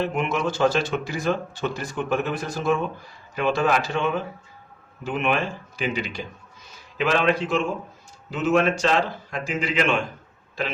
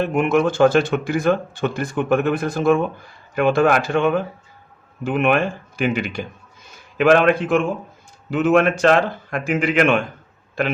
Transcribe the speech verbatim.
গুণ করবো, ছ ছয় ছত্রিশ হয়, ছত্রিশকে উৎপাদকে বিশ্লেষণ করবো, এটা কত হবে আঠেরো হবে, দু নয় তিন তিরিকে। এবার আমরা কি করব, দু দুগুণে চার আর তিন তিরিকে নয়,